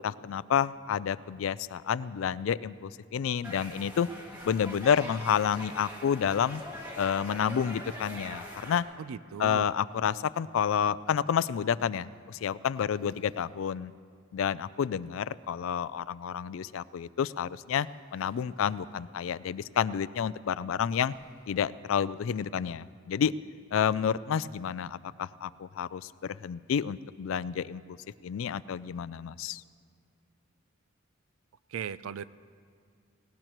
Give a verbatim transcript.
entah kenapa ada kebiasaan belanja impulsif ini dan ini tuh bener-bener menghalangi aku dalam, eee, menabung gitu kan ya. Karena, Oh gitu. eee, aku rasa kan kalau kan aku masih muda kan ya, usia aku kan baru dua tiga tahun, dan aku dengar kalau orang-orang di usia aku itu seharusnya menabung kan, bukan kayak dihabiskan duitnya untuk barang-barang yang tidak terlalu butuhin gitu kan ya. Jadi, eee, menurut Mas gimana? Apakah aku harus berhenti untuk belanja impulsif ini atau gimana Mas? Oke, kalau dari